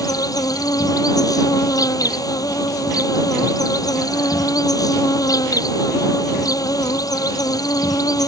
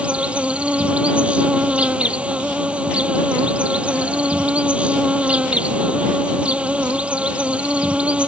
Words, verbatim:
(no speech)